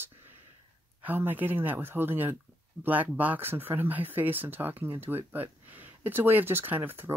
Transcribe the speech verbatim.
How am I getting that with holding a black box in front of my face and talking into it? But it's a way of just kind of throwing